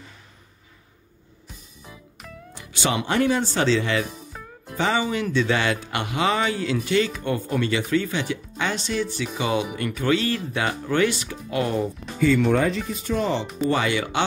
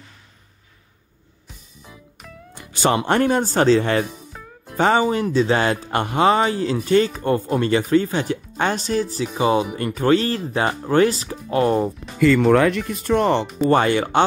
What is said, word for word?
Some animal studies have found that a high intake of omega three fatty acids could increase the risk of hemorrhagic stroke, while